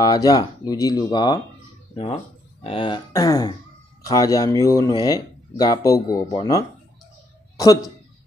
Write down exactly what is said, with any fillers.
Aja Luji Luga no Khaja Myu Nue Gapogo Bono Khud